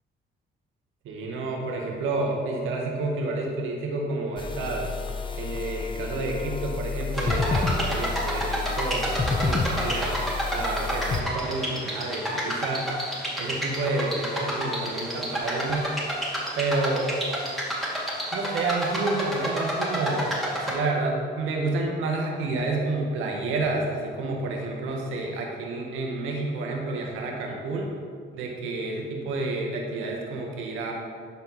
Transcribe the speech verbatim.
Sí, no, por ejemplo, visitar así como que lugares turísticos como estas, eh, el caso de Egipto, por ejemplo, de las pirámides de Egipto, son increíbles. La arquitectura muy fija de Giza, ese tipo de, de cosas como que también están padres. Pero, no sé, a mí sí me gustaría más como, así la verdad, me gustan más las actividades como playeras, así como por ejemplo, no sé, aquí en, en México, por ejemplo, viajar a Cancún, de que ese tipo de, de actividades como que ir a